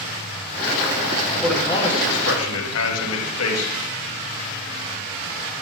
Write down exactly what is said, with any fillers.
What a honest expression it has in its face.